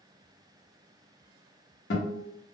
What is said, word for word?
(no speech)